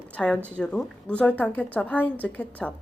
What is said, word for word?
자연 치즈로 무설탕 케첩, 하인즈 케첩